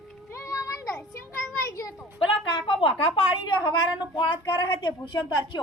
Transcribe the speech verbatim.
હું મને દર્શન કરવા ગયો તો પેલા કાકો બોકા પાડી રહ્યો હવારાનું પોળત કરે હે તે ભૂષણ તરચ્યો